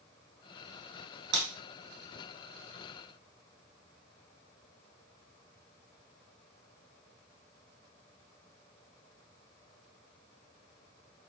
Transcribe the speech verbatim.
(no speech)